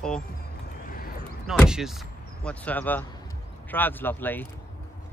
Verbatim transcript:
Oh, no issues whatsoever. Drives lovely.